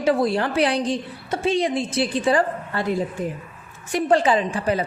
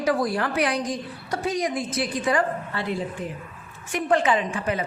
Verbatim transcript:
तो वो यहाँ पे आएंगी, तो फिर ये नीचे की तरफ आने लगते हैं। सिंपल कारण था पहला।